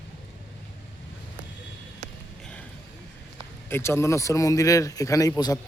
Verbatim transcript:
এই চন্দনেশ্বর মন্দিরের এখানেই প্রসাদ